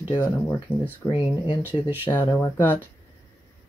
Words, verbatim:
do, and I'm working this green into the shadow. I've got